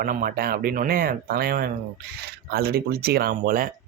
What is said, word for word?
பண்ண மாட்டேன் அப்படின்னோடனே தலைவன் ஆல்ரெடி குளிச்சிக்கிறான் போல்.